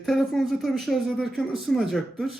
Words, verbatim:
Telefonunuzu tabii şarj ederken ısınacaktır.